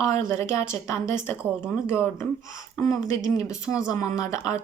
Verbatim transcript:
ağrılara gerçekten destek olduğunu gördüm. Ama dediğim gibi son zamanlarda artık